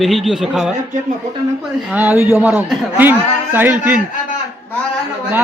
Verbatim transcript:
બેહી ગયો છે ખાવા. આ આવી ગયો અમારો કિંગ સાહિલ કિંગ.